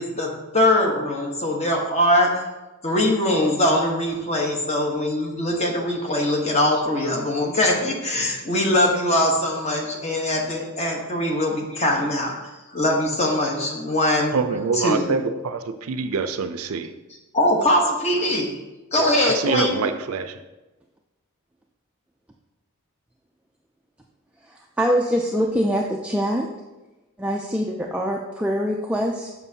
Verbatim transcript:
the third room. So there are three rooms on the replay. So when you look at the replay, look at all three of them, okay? We love you all so much. And at the at three, we'll be counting out. Love you so much. One, hold on, hold two. On. I think Apostle P D got something to say. Oh, Apostle P D. Go ahead. I see her mic flashing. I was just looking at the chat, and I see there are prayer requests.